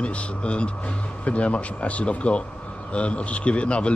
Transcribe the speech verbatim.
It's, and depending on how much acid I've got, um, I'll just give it another